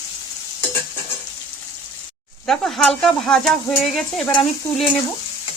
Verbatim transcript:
দেখো হালকা ভাজা হয়ে গেছে, এবার আমি তুলে নেব।